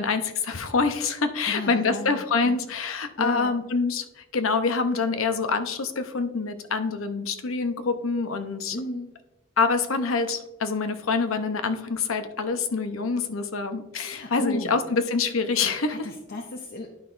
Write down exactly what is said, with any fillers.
Mein einzigster Freund, mein bester Mhm. Freund. Ja. Ähm, und genau, wir haben dann eher so Anschluss gefunden mit anderen Studiengruppen und Mhm. aber es waren halt also, meine Freunde waren in der Anfangszeit alles nur Jungs und das war, weiß ich nicht, auch so 'n Oh. bisschen schwierig. Ah, das das ist in